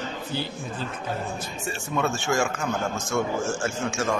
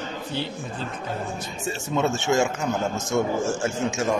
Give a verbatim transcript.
في مدينة كرمانشاه. سمو رد شوية أرقام على مستوى ألفين وثلاثة وأربعين.